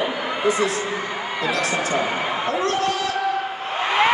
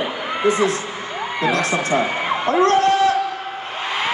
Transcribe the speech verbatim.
This is the next time. Are you ready?